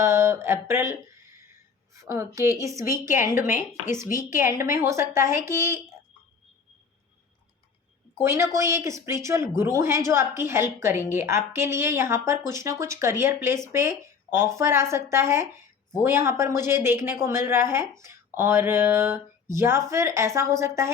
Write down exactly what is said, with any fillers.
अप्रैल के इस वीक के एंड में इस वीक के एंड में हो सकता है कि कोई ना कोई एक स्पिरिचुअल गुरु हैं जो आपकी हेल्प करेंगे। आपके लिए यहाँ पर कुछ ना कुछ करियर प्लेस पे ऑफर आ सकता है, वो यहाँ पर मुझे देखने को मिल रहा है। और या फिर ऐसा हो सकता है